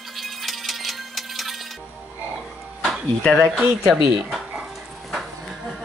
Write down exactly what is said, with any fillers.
いただき、チャビ。